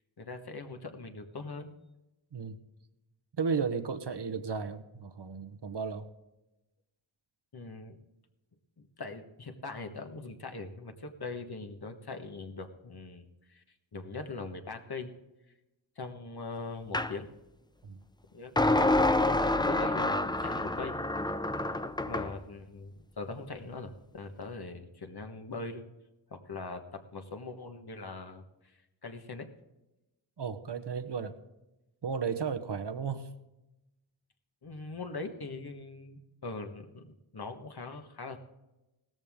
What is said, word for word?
người ta sẽ hỗ trợ mình được tốt hơn. Ừ. Thế bây giờ thì cậu chạy được dài không? Khoảng khoảng khoảng bao lâu? Ừ, tại hiện tại thì tớ cũng dừng chạy rồi, nhưng mà trước đây thì tớ chạy được ừ, nhiều nhất là mười ba cây trong uh, một tiếng. Ừ. Nhớ. Trước đấy thì tớ chạy một cây, nhưng mà ừ, giờ tớ không chạy nữa rồi. Giờ tớ để chuyển sang bơi thôi, hoặc là tập một số môn như là calisthenics. Ồ, cái thế luôn à? Môn đấy chắc phải khỏe lắm đúng không? Ừ, môn đấy thì ờ, nó cũng khá khá là